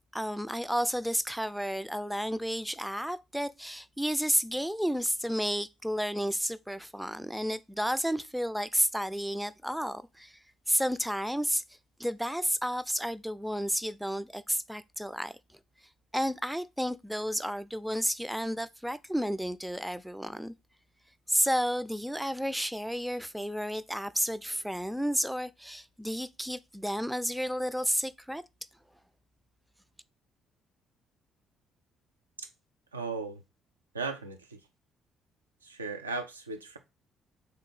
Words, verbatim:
Um, I also discovered a language app that uses games to make learning super fun, and it doesn't feel like studying at all. Sometimes the best apps are the ones you don't expect to like. And I think those are the ones you end up recommending to everyone. So, do you ever share your favorite apps with friends or do you keep them as your little secret? Oh, definitely. Share apps with friends.